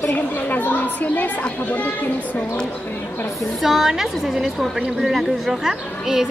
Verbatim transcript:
Por ejemplo, las donaciones a favor de quiénes son, eh, para quiénes son asociaciones como por ejemplo la Cruz Roja. Eh,